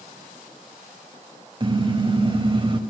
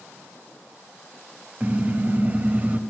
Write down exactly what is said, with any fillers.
(no speech)